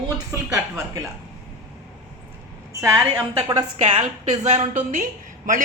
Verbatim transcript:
Beautiful cut work ఇలా శారీ అంతా కూడా స్కాల్ప్ డిజైన్ ఉంటుంది. మళ్ళీ